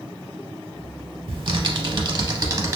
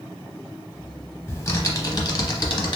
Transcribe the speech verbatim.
(no speech)